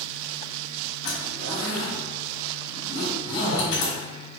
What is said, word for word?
(no speech)